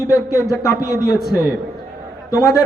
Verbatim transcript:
বিবেককে যে কাঁপিয়ে দিয়েছে। তোমাদের